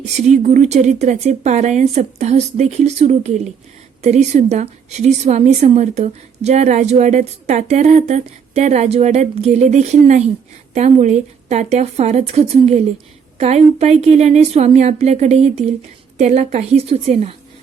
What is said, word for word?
श्री गुरुचरित्राचे पारायण सप्ताह देखील सुरू केले. तरी सुद्धा श्री स्वामी समर्थ ज्या राजवाड्यात तात्या राहतात त्या राजवाड्यात गेले देखील नाही. त्यामुळे तात्या फारच खचून गेले. काय उपाय केल्याने स्वामी आपल्याकडे येतील त्याला काही सुचेना.